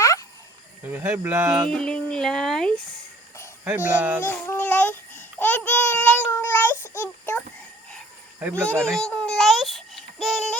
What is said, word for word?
Sabi, hi vlog. Healing lies. Hi vlog. Healing lies. Healing lies ito. Hi vlog, ane. Healing lies.